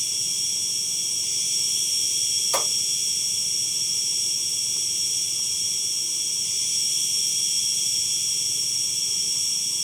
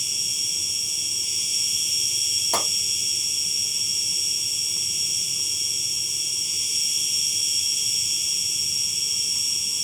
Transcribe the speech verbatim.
(no speech)